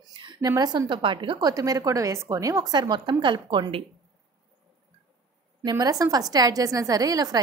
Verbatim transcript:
నిమ్మరసంతో పాటుగా కొత్తిమీర కూడా వేసుకొని ఒకసారి మొత్తం కలుపుకోండి. నిమ్మరసం ఫస్ట్ యాడ్ చేసినా సరే ఇలా ఫ్రై